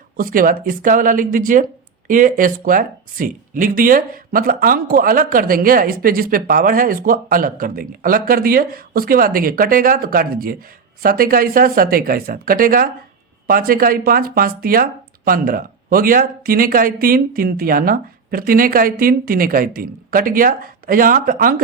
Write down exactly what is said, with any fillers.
उसके बाद इसका वाला लिख दीजिए ए स्क्वायर सी, लिख दिए। मतलब अंक को अलग कर देंगे, इस पे जिस पे पावर है इसको अलग कर देंगे, अलग कर दिए। उसके बाद देखिए कटेगा तो काट दीजिए, सात इकाई सात, सात इकाई सात कटेगा, पाँच इकाई पाँच, पाँच तिया पंद्रह हो गया, तीन इकाई तीन, तीन तिया नौ, फिर तीन इकाई तीन, तीन इकाई तीन कट गया। यहाँ पे अंक